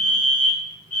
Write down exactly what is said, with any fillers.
(no speech)